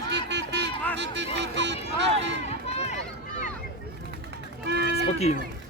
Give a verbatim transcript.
Спокійно.